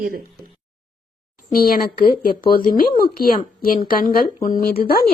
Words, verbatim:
நீ எனக்கு எப்போதுமே முக்கியம். என் கண்கள் உன் மீதுதான்